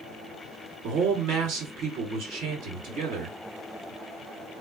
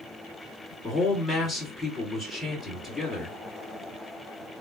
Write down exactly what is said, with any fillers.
The whole mass of people was chanting together.